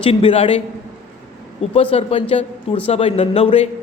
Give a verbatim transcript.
सचिन बिराडे, उपसरपंच तुळसाबाई नन्नवरे,